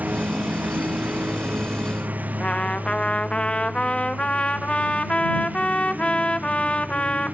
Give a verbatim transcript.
(no speech)